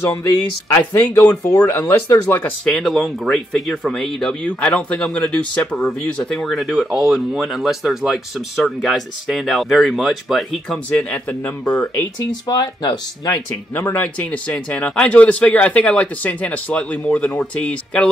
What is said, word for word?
on these. I think going forward, unless there's like a standalone great figure from A E W, I don't think I'm going to do separate reviews. I think we're going to do it all in one, unless there's like some certain guys that stand out very much, but he comes in at the number eighteen spot. No, nineteen. Number nineteen is Santana. I enjoy this figure. I think I like the Santana slightly more than Ortiz. Got a